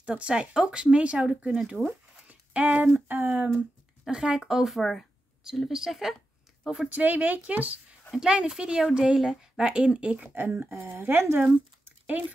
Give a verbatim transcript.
dat zij ook mee zouden kunnen doen. En um, dan ga ik over, zullen we zeggen, over twee weekjes een kleine video delen waarin ik een uh, random een